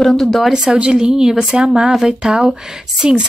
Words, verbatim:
quando Dory saiu de linha e você amava e tal. Sim,